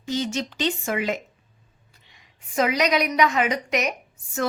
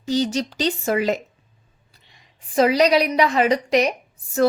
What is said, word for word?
Aegypti ಸೊಳ್ಳೆ. ಸೊಳ್ಳೆಗಳಿಂದ ಹರಡುತ್ತೆ. So